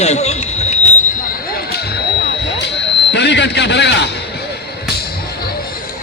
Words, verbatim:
परिगणका बरगा